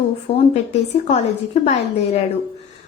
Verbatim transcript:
Phone పెట్టేసి కాలేజీకి బయలుదేరాడు.